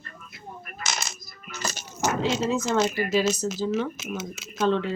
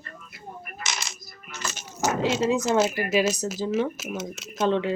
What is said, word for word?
এটা নিয়েছি আমার একটা ড্রেসের জন্য, আমার কালো ড্রেস।